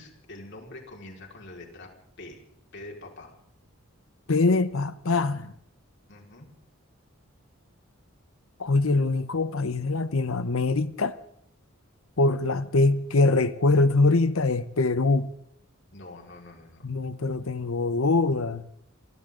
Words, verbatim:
El nombre comienza con la letra P, P de papá. P de papá. Uh-huh. Oye, el único país de Latinoamérica por la P que recuerdo ahorita es Perú. No, no, no, no, no. No, pero tengo dudas.